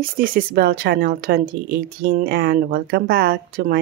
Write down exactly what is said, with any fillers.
This is Belle Channel twenty eighteen and welcome back to my